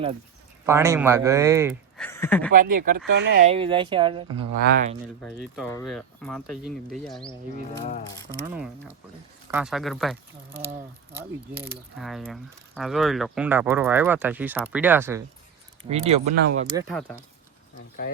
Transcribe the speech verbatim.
પાણીમાં ગઈ ઉપાધિ કરતો ને આવી જાય છે. વાહ અનિલભાઈ તો હવે માતાજીની દયા છે આવી જાય ઘણું આપણે કા સાગરભાઈ આવી જાય. હા એમ આ જોઈ લો કુંડા ભરવા આવ્યા હતા, શીશા પીડ્યા છે, વિડીયો બનાવવા બેઠા હતા.